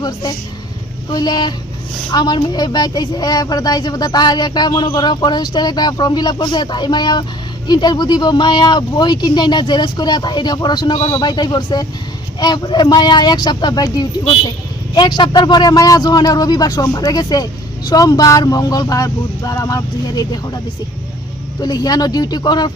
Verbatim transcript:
করছে কইলে আমার মেয়ে বাইতেছে পরে দাইছে বোধ তার একটা মনে করো ফরেস্টের একটা ফর্ম ফিল আপ করছে তাই মায়া ইন্টারভিউ দিব মায়া বই কিনে না জেরেস করে তাই এটা পড়াশোনা করবো বাইতাই পড়ছে এরপরে মায়া এক সপ্তাহ বাইক ডিউটি করছে এক সপ্তাহ পরে মায়া যখন রবিবার সোমবারে গেছে সোমবার মঙ্গলবার বুধবার আমার দুইয়ের এই দেহটা দিছি তাহলে হিয়ানো ডিউটি করার